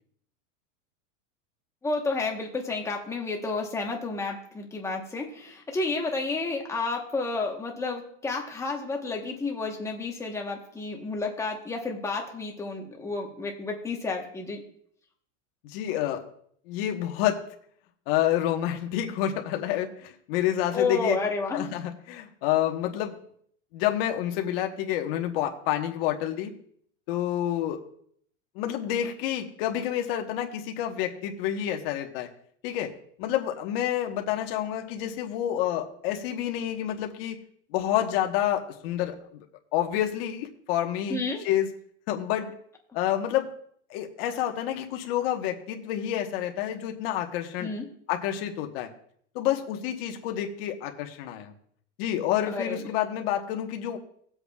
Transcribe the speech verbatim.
वो तो है, बिल्कुल सही कहा आपने, ये तो सहमत हूँ मैं आपकी बात से। अच्छा ये बताइए आप अ, मतलब क्या ख़ास बात लगी थी वो अजनबी से जब आपकी मुलाकात या फिर बात हुई तो उन वो व्य व्यक्ति से आपकी? जी। जी अ, ये बहुत अ, रोमांटिक होने वाला है मेरे हिसाब से देखिए ओह! अरे वाह! अ, मतलब जब मैं उनसे मिला ठीक है, उन्होंने पा पानी की बॉटल दी, तो मतलब देख के ही कभी-कभी ऐसा रहता है ना किसी का व्यक्तित्व ही ऐसा रहता है, ठीक है? मतलब मैं बताना चाहूँगा कि जैसे वो अ, ऐसे भी नहीं है कि मतलब कि बहुत ज़्यादा सुंदर ब obviously for me hmm. She is but अ, मतलब ए ऐसा होता है ना कि कुछ लोगों का व्यक्तित्व ही ऐसा रहता है जो इतना आकर्षण हुँ। आकर्षित होता है। तो बस उसी चीज़ को देख के आकर्षण आया। जी और फिर अरे उसके वाह! बाद मैं बात करूँ कि जो